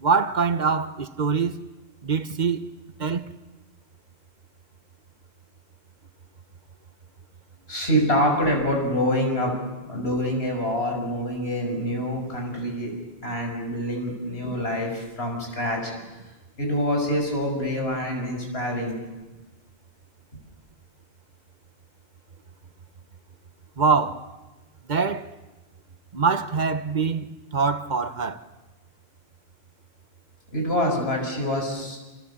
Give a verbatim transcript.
What kind of stories did she tell? She talked about growing up during a war, moving a new country, and building new life from scratch. It was a so brave and inspiring. Wow, that must have been thought for her. It was, but she was